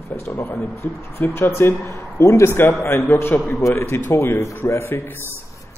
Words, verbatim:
vielleicht auch noch an dem Flipchart sehen. Und es gab einen Workshop über Editorial Graphics,